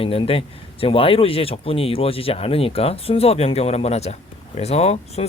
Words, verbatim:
있는데 지금 Y로 이제 적분이 이루어지지 않으니까 순서 변경을 한번 하자. 그래서 순서